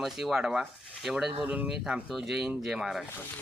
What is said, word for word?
मसी वाढवा. एवढंच बोलून मी थांबतो. जय हिंद, जय महाराष्ट्र.